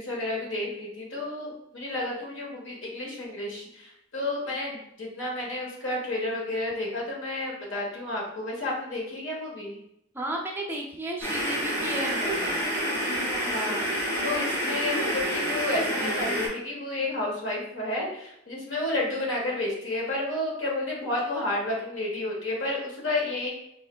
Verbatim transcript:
वगैरह भी देख रही थी, तो मुझे लगा कि मुझे मूवी इंग्लिश विंग्लिश, तो मैंने जितना मैंने उसका ट्रेलर वगैरह देखा, तो मैं बताती हूँ आपको। वैसे आपने देखी है क्या मूवी? हाँ, मैंने देखी है, श्रीदेवी की है मूवी। हाँ, तो इसमें मतलब कि वो ऐसा मैं कर रही थी कि वो एक हाउसवाइफ है, जिसमें वो लड्डू बनाकर बेचती है, पर वो क्या बोलते हैं, बहुत वो हार्ड वर्किंग लेडी होती है, पर उसका ये